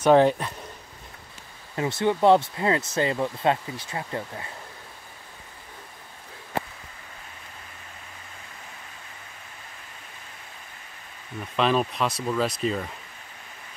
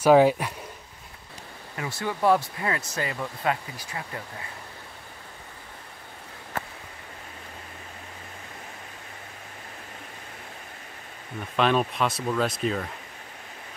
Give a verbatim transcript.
It's alright. And we'll see what Bob's parents say about the fact that he's trapped out there. And the final possible rescuer.